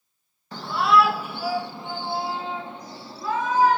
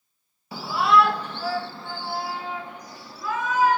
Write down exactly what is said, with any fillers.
(no speech)